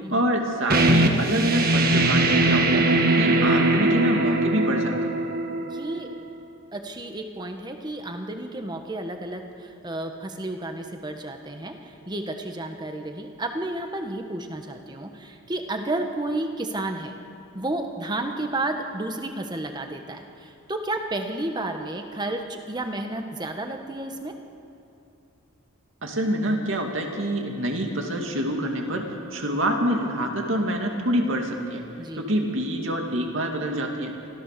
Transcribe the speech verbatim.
और साथ ही अलग-अलग पत्र बाँटने क्या होता है कि आमदनी के ना मौके भी बढ़ जाते हैं। ये अच्छी एक पॉइंट है कि आमदनी के मौके अलग-अलग अ, फसलें उगाने से बढ़ जाते हैं। ये एक अच्छी जानकारी रही। अब मैं यहाँ पर ये पूछना चाहती हूँ कि अगर कोई किसान है, वो धान के बाद दूसरी फसल लगा देता है, तो क्या पहली बार में खर्च या मेहनत ज़्यादा लगती है इसमें? असल में ना क्या होता है कि नई फसल शुरू करने पर शुरुआत में लागत और मेहनत थोड़ी बढ़ सकती है जी। क्योंकि बीज और देखभाल बदल जाती है।